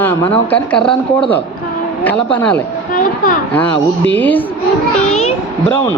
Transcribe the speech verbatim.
మనం కానీ కర్ర అనకూడదు, కలప అనాలి. Wood is brown.